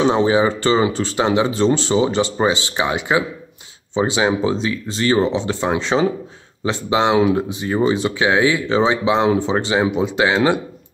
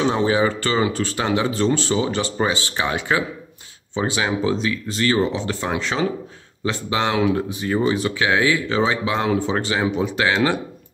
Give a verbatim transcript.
Now we are turned to standard zoom, so just press calc. For example, the zero of the function, left bound zero is okay, right bound for example ten,